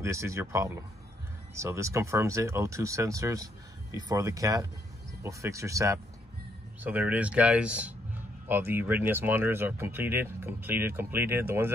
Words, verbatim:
this is your problem. So this confirms it, O two sensors before the cat will fix your S A P. So there it is, guys. All the readiness monitors are completed, completed, completed. The ones that